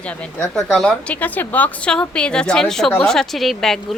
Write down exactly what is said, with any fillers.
যাবেন একটা কালার ঠিক আছে বক্স সহ পেয়ে যাচ্ছেন সব্যসাচীর এই ব্যাগগুলো